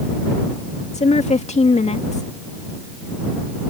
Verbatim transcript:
Simmer fifteen minutes.